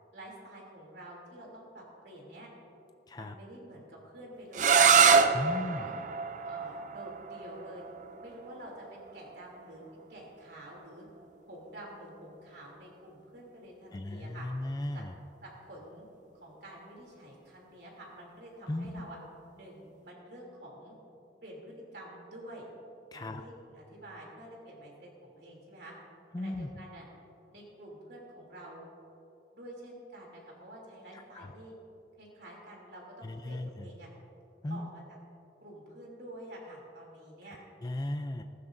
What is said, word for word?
ไลฟ์สไตล์ของเราที่เราต้องปรับเปลี่ยนเนี่ยไม่ได้เหมือนกับเพื่อนไปเลยโดดเดี่ยวเลยไม่รู้ว่าเราจะเป็นแกะดำหรือแกะขาวหรือหงดำหรือหงขาวในกลุ่มเพื่อนไปเลยทันทีอะค่ะจากผลของการวินิจฉัยครั้งนี้ค่ะมันก็เลยทำให้เราอะหนึ่งมันเรื่องของเปลี่ยนพฤติกรรมด้วยที่อธิบายเพื่อจะเปลี่ยน mindset ของตัวเองใช่ไหมคะขณะเดียวกันน่ะในกลุ่มเพื่อนของเราด้วยเช่นกันนะคะเพราะว่าใช้ไลฟ์สไตล์ที่คล้ายๆกันเราก็ต้องเปลี่ยนตัวเองอะออกมาจากกลุ่มเพื่อนด้วยอะค่ะตอนนี้เนี่ย